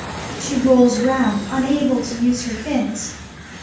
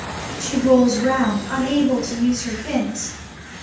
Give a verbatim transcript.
She rolls round, unable to use her fins.